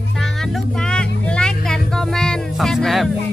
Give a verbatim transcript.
Jangan lupa like dan komen. Subscribe.